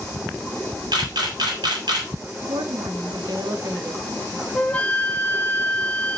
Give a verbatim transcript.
What is the